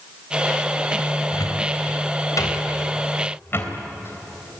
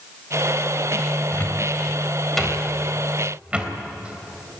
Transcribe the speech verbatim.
(no speech)